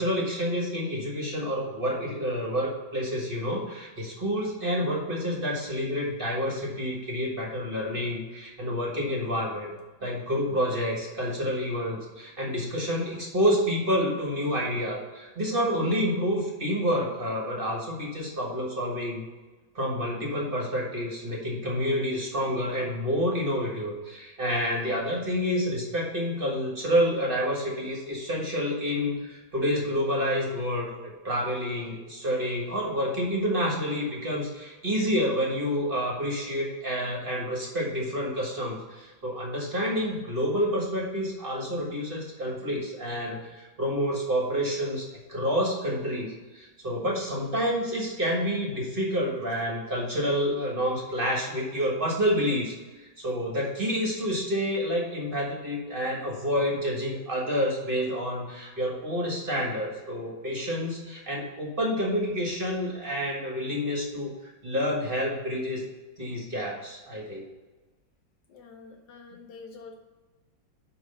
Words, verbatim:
cultural exchanges in education or work uh, workplaces, you know schools and workplaces that celebrate diversity create better learning and working environment, like group projects, cultural events, and discussion expose people to new ideas. This not only improves teamwork, uh, but also teaches problem solving from multiple perspectives, making communities stronger and more innovative. And the other thing is respecting cultural uh, diversity is essential in today's globalized world. Like traveling, studying, or working internationally becomes easier when you uh, appreciate uh, and respect different customs. So understanding global perspectives also reduces conflicts and promotes cooperations across countries. So but sometimes it can be difficult when cultural uh, norms clash with your personal beliefs. So the key is to stay like empathetic and avoid judging others based on your own standards. So patience and open communication and willingness to learn help bridges these gaps, I think. Yeah, and there is also